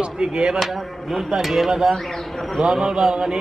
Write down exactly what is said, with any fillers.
Gevada, Munta Gevada, normal Bhavani.